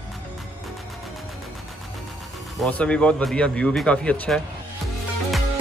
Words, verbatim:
मौसम भी बहुत वधिया, व्यू भी काफ़ी अच्छा है।